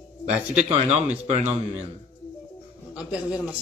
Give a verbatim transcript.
Bah, c'est peut-être quand un homme, mais c'est pas un homme humain. Un pervers narcissique.